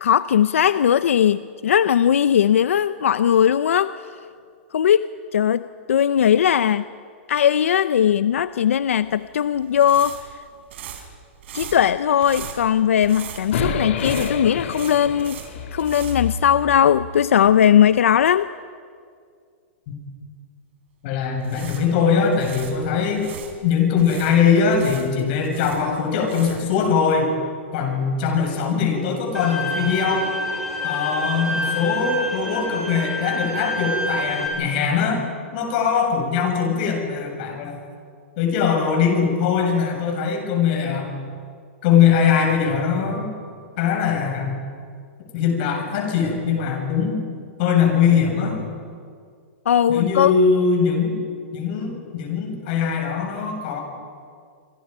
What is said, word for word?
khó kiểm soát nữa thì rất là nguy hiểm đến với mọi người luôn á. Không biết, trời ơi, tôi nghĩ là a i á, thì nó chỉ nên là tập trung vô trí tuệ thôi, còn về mặt cảm xúc này kia thì tôi nghĩ là không nên không nên làm sâu đâu, tôi sợ về mấy cái đó lắm. Vậy là bạn đồng ý thôi á, tại vì tôi thấy những công nghệ a i á, thì chỉ nên cho họ hỗ trợ trong sản xuất thôi, còn trong đời sống thì tôi có coi một video ờ, một số robot công nghệ đã được áp dụng tại nhà hàng á, nó có cùng nhau trốn việc, bạn là tới giờ rồi đi cùng thôi, nên là tôi thấy công nghệ công nghệ a i bây giờ nó khá là hiện đại phát triển, nhưng mà cũng hơi là nguy hiểm á. Ồ, Nếu như có những những những a i đó nó có